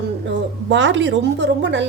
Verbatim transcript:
barley ரொம்ப ரொம்ப நல்ல